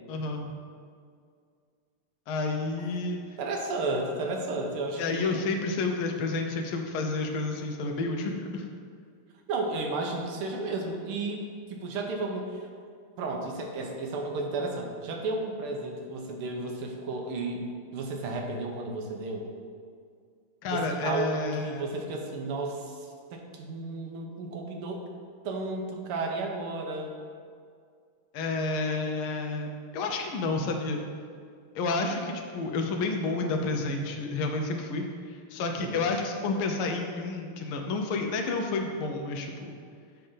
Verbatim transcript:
Aham. Aí. Interessante, interessante. Eu E acho aí eu que. sempre, se eu quisesse presente, tinha que ser fazer as coisas assim, sabe? Bem útil. Não, eu imagino que seja mesmo. E, tipo, já teve algum. Pronto, isso é, essa, isso é uma coisa interessante. Já tem algum presente que você deu e você ficou. E você se arrependeu quando você deu? Tipo Cara, assim, algo que é. você fica assim, nossa, que não, não combinou tanto, cara, e agora? É. Eu acho que não, sabia? Eu acho que, tipo, eu sou bem bom em dar presente, realmente sempre fui. Só que eu acho que Uhum. se for pensar em um que não, não foi, não é que não foi bom, mas, tipo,